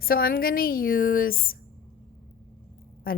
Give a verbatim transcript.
So I'm going to use a